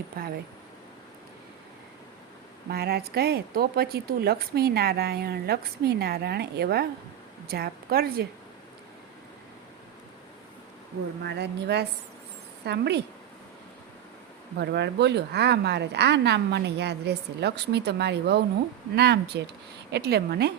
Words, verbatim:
ભાવે. મહારાજ કહે તો પછી તું લક્ષ્મી નારાયણ લક્ષ્મી નારાયણ એવા જાપ કરજે. બોલ મહારાજની વાત સાંભળી ભરવાડ બોલ્યો, હા મહારાજ, આ નામ મને યાદ રહેશે. લક્ષ્મી તો મારી વહુનું નામ છે એટલે મને